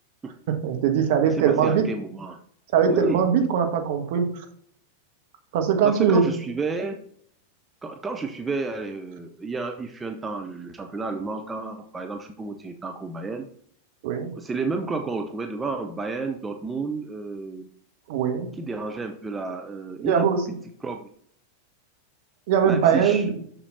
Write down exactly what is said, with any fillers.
On te dit, ça allait C'est passé tellement à vite. quel moment? Ça allait tellement Oui. vite qu'on n'a pas compris. Parce que quand Parce que quand je tu... suivais, quand, quand je suivais, euh, il y a, il fut un temps, le, le championnat allemand, quand, par exemple, Choupo-Moting était encore au Bayern, Oui, c'est les mêmes clubs qu'on retrouvait devant, Bayern, Dortmund, euh, oui. qui dérangeaient un peu là. Euh, il Il y y a avait un aussi, petit club, il y avait Leipzig. Bayern,